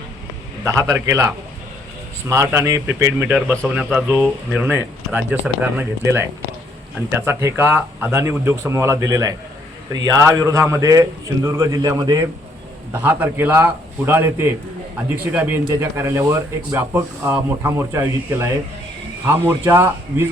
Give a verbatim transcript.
दहा तारखेला स्मार्ट आणि प्रीपेड मीटर बसवण्याचा जो निर्णय राज्य सरकारनं घेतलेला आहे आणि त्याचा ठेका अदानी उद्योग समूहाला दिलेला आहे, तर या विरोधामध्ये सिंधुदुर्ग जिल्ह्यामध्ये दहा तारखेला कुडाळ येथे अधीक्षक अभियंत्याच्या कार्यालयावर एक व्यापक मोठा मोर्चा आयोजित केला आहे। हा मोर्चा वीज